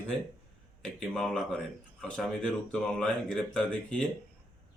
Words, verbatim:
একটি মামলা করেন। আসামিদের উক্ত মামলায় গ্রেপ্তার দেখিয়ে